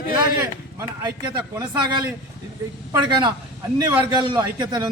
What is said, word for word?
ఇలాగే మన ఐక్యత కొనసాగాలి. ఇప్పటికైనా అన్ని వర్గాలలో ఐక్యత